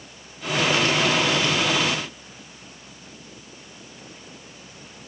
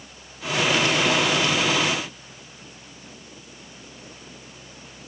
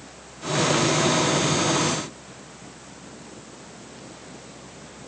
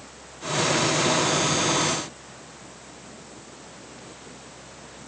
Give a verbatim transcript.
(no speech)